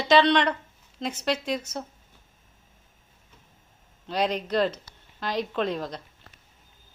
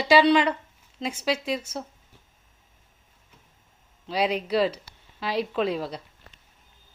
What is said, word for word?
Turn ಮಾಡು, next page ತಿರುಗಿಸು. Very good. ಹಾಂ, ಇಟ್ಕೊಳ್ಳಿ ಇವಾಗ.